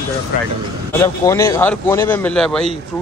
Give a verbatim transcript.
Friday में मतलब कोने हर कोने पे मिल रहा है भाई फ्रूट।